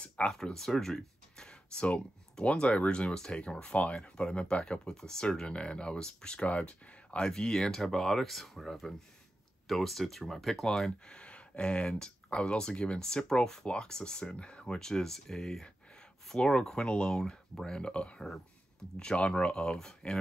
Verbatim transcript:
after the surgery. So the ones I originally was taking were fine, but I met back up with the surgeon and I was prescribed I V antibiotics where I've been dosed it through my PICC line. And I was also given ciprofloxacin, which is a fluoroquinolone brand uh, or genre of antibiotics